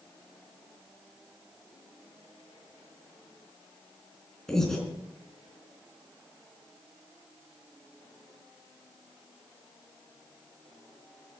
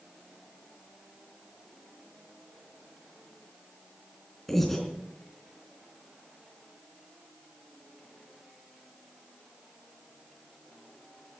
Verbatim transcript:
Ich